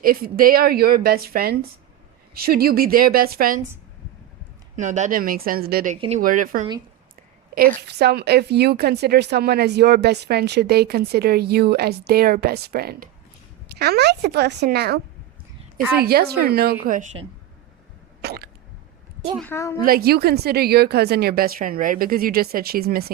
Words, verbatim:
If they are your best friends, should you be their best friends? No, that didn't make sense, did it? Can you word it for me? If some, if you consider someone as your best friend, should they consider you as their best friend? How am I supposed to know? It's Absolutely. a yes or no question. Yeah, how am I? Like, you consider your cousin your best friend, right? Because you just said she's missing.